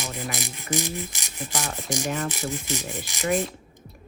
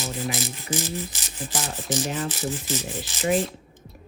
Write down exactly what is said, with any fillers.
more than ninety degrees, and fall up and down till we see that it's straight.